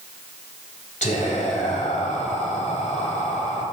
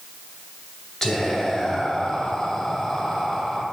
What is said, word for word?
Der